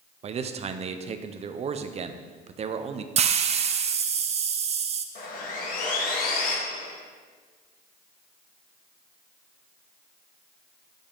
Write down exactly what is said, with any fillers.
By this time they had taken to their oars again, but they were only...